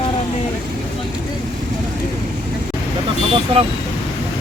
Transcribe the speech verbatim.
గత సంవత్సరం